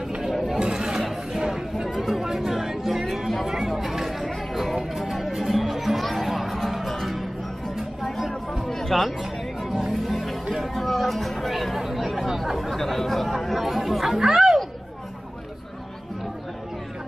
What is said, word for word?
চাল